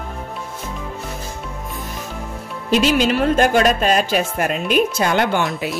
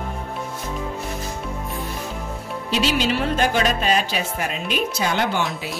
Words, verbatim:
ఇది మినుములతో కూడా తయారు చేస్తారండి, చాలా బాగుంటాయి.